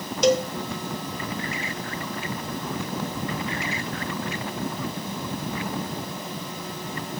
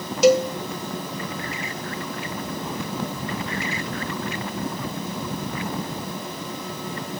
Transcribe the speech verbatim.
(no speech)